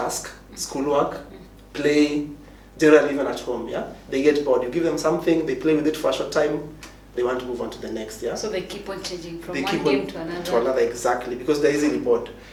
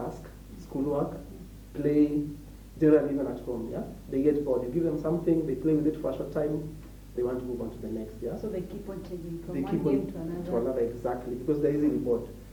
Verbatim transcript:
task, schoolwork, play, generally even at home, yeah? They get bored. You give them something, they play with it for a short time, they want to move on to the next, yeah? So they keep on changing from they one game on, to another? To another, exactly, because they're easily bored.